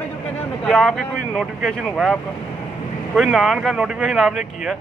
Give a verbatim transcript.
क्या आपके कोई नोटिफिकेशन हुआ है आपका? कोई नान का नोटिफिकेशन आपने किया?